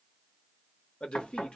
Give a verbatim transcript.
A defeat